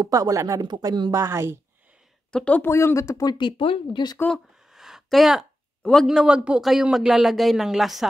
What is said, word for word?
lupa, wala na rin po kaming bahay. Totoo po yung beautiful people. Diyos ko. Kaya, wag na wag po kayong maglalagay ng lasa